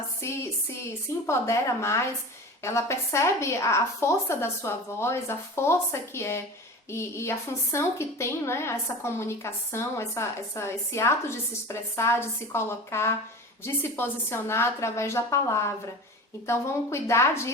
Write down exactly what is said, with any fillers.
se, se, se empodera mais, ela percebe a, a força da sua voz, a força que é e, e a função que tem, né, essa comunicação, essa, essa, esse ato de se expressar, de se colocar, de se posicionar através da palavra. Então vamos cuidar disso.